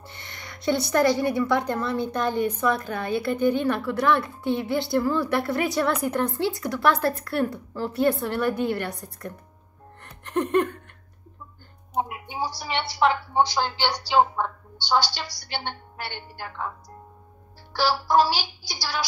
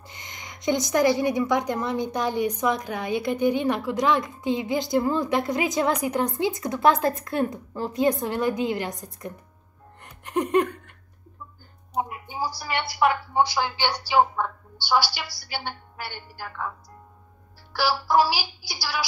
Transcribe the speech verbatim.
Felicitarea vine din partea mamei tale, soacra Ecaterina, cu drag, te iubește mult. Dacă vrei ceva să-i transmiți, că după asta îți cânt o piesă, o melodie vreau să-ți cânt. Îi mulțumesc foarte mult și o iubesc eu foarte mult și o aștept să vină mai repede acasă. Că promite de vreo